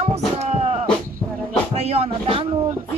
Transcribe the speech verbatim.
района, да, но